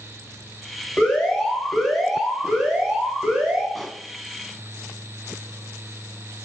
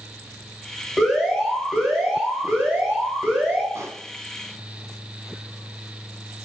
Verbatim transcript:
(no speech)